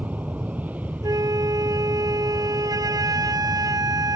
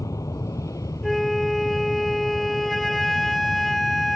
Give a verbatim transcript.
(no speech)